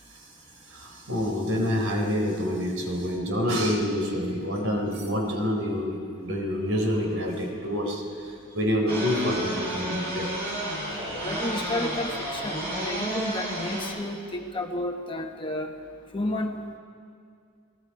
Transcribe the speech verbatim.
Oh, then I highly recommend it. So, when genre therapy usually, what are what genre you do you usually gravitate towards when you're looking for that kind of depth? Maybe historical fiction or anything that makes you think about that uh, human